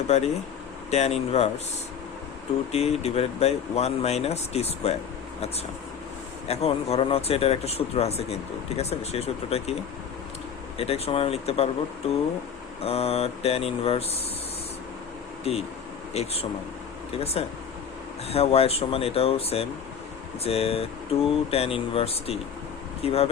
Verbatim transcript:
পারি tan inverse two T divided by one minus T square. আচ্ছা, এখন ঘটনা হচ্ছে এটার একটা সূত্র আছে কিন্তু, ঠিক আছে? সেই সূত্রটা কি? এটা এক সময় আমি লিখতে পারবো two tan inverse T X সমান, ঠিক আছে? হ্যাঁ, ওয়াই এর সমান এটাও সেম, যে টু tan ইনভার্স টি। কিভাবে?